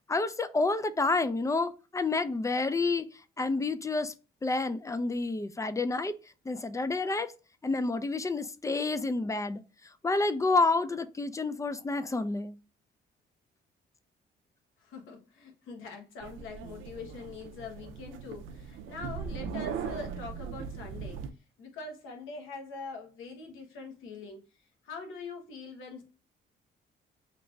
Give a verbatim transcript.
I would say all the time, you know, I make very ambitious plan on the Friday night, then Saturday arrives and my motivation stays in bed while I go out to the kitchen for snacks only. That sounds like motivation needs a weekend too. Now let us uh, talk about Sunday, because Sunday has a very different feeling. How do you feel when